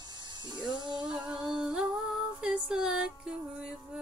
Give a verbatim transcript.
Your love is like a river.